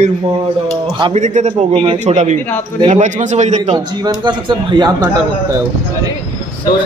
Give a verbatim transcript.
आप भी देखते थे पोगो में, छोटा भी, मैं बचपन से वही देखता हूँ। जीवन का सबसे भयानक नाटक होता है वो।